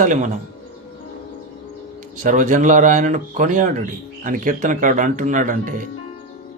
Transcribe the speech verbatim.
మనం సర్వజనులారా ఆయనను కొనియాడుడి అని కీర్తనకారుడు అంటున్నాడంటే